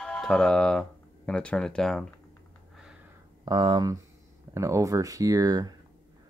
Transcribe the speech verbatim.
Ta-da! I'm gonna turn it down. Um, and over here,